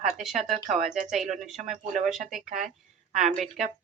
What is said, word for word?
ভাতের সাথেও খাওয়া যায়, চাইলে অনেক সময় পোলাওয়ের সাথে খায়। আর বেড কাপ